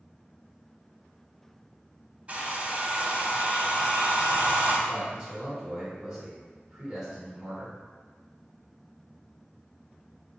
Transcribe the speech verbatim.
But Mister Lovejoy was a predestined martyr.